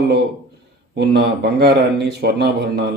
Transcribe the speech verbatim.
లో ఉన్న బంగారాన్ని, స్వర్ణాభరణాలు